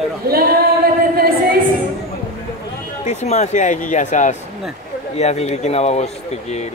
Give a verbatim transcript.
Λάβετε θέσεις. Τι σημασία έχει για εσάς ναι. η αθλητική ναυαγοστική?